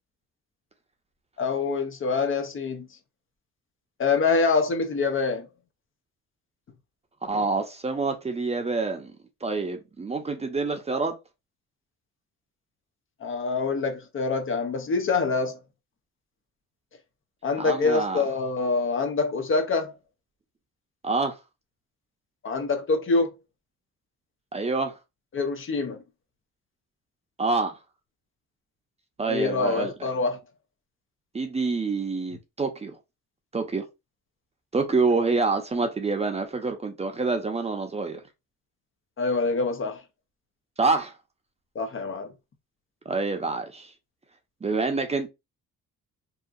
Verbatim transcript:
أول سؤال يا سيدي، آه، ما هي عاصمة اليابان؟ عاصمة اليابان. طيب ممكن تديني الاختيارات؟ أقول لك اختيارات يا عم، بس دي سهلة يا اسطى. يا عندك عم إيه يا اسطى؟ عندك أوساكا، اه وعندك طوكيو، ايوه هيروشيما. اه إيه طيب رأيك؟ هقول اختار لك. واحدة. دي طوكيو. طوكيو. طوكيو هي عاصمة اليابان، انا فاكر كنت واخدها زمان وانا صغير. أيوة الإجابة صح. صح. صح يا معلم. طيب عاش. بما انك انت